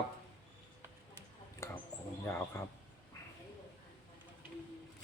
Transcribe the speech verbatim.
ครับโค้งยาวครับ